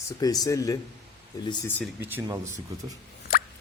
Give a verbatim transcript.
Space elli, elli cc'lik bir Çin malı scooter.